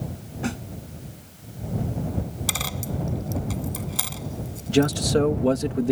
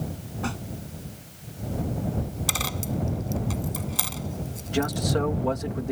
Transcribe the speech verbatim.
Just so was it with the